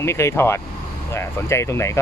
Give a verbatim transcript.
ไม่เคยถอดสนใจตรงไหนก็